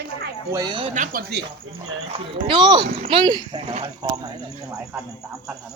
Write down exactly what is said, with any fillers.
หวยเออนับก่อนสิดูมึงคลองไหนมีหลายคันสามคัน